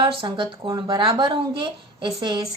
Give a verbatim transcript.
और संगत कोण बराबर होंगे, ऐसे